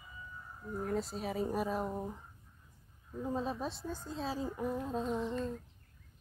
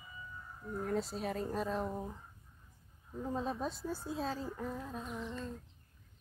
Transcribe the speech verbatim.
Ngayon na si Haring Araw. Lumalabas na si Haring Araw.